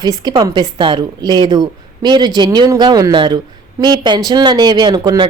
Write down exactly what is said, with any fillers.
ఆఫీస్కి పంపిస్తారు. లేదు, మీరు జెన్యూన్గా ఉన్నారు, మీ పెన్షన్లు అనేవి అనుకున్నట్టు